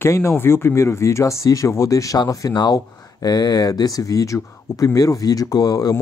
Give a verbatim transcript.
Quem não viu o primeiro vídeo, assiste. Eu vou deixar no final é, desse vídeo o primeiro vídeo que eu, eu